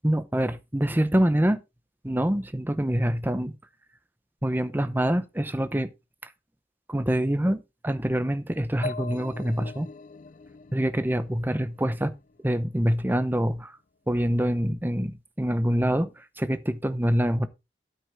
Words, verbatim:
No, a ver, de cierta manera, no, siento que mis ideas están muy bien plasmadas, es solo que, como te dije anteriormente, esto es algo nuevo que me pasó, así que quería buscar respuestas eh, investigando o viendo en, en, en algún lado. Sé que TikTok no es la mejor